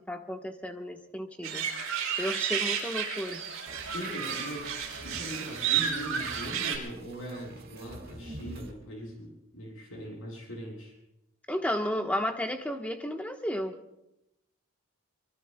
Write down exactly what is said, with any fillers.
tá acontecendo nesse sentido. Eu fiquei muita loucura. Ou é lá na China, um país meio diferente, mais diferente? Então, no, a matéria que eu vi aqui no Brasil.